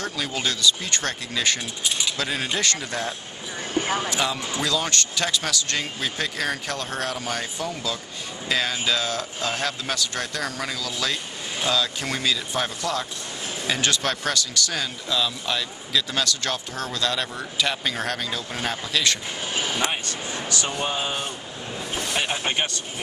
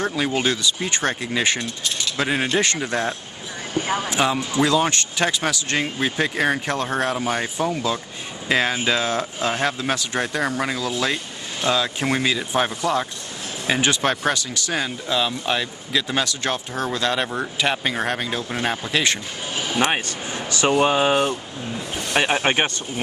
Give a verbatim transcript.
Certainly we'll do the speech recognition, but in addition to that, um, we launched text messaging. We pick Aaron Kelleher out of my phone book and uh, uh, have the message right there. I'm running a little late. Uh, can we meet at five o'clock? And just by pressing send, um, I get the message off to her without ever tapping or having to open an application. Nice. So uh, I, I guess